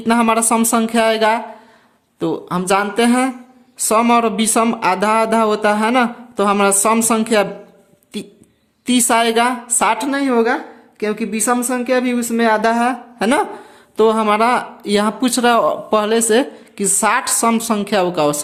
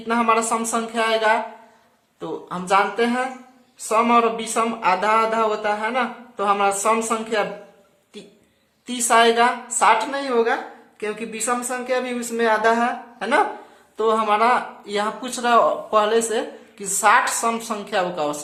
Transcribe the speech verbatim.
कितना हमारा सम संख्या आएगा, तो हम जानते हैं सम और विषम आधा आधा होता है ना, तो हमारा सम संख्या ती, तीस आएगा, साठ नहीं होगा क्योंकि विषम संख्या भी उसमें आधा है है ना। तो हमारा यहाँ पूछ रहा पहले से कि साठ सम संख्याओं का